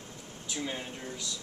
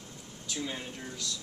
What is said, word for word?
two managers,